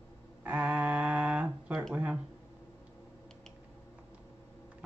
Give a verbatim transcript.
I flirt with him.